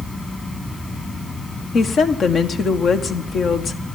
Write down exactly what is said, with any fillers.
He sent them into the woods and fields